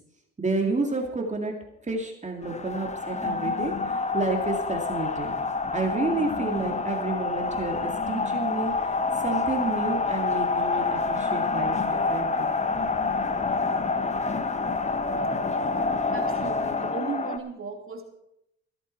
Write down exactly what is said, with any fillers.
Their use of coconut, fish, and local herbs in everyday life is fascinating. I really feel like every moment here is teaching me something new and making me appreciate life differently. Absolutely. The early morning walk was